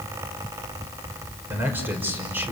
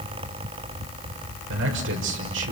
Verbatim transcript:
The next instance,